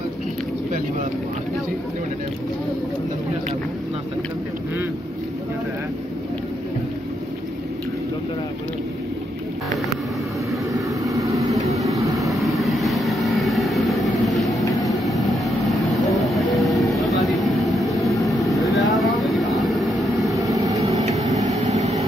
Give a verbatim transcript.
पहली बार इसी बड़े टाइम नाश्ता नहीं करते हम्म ये तो है डॉक्टर आप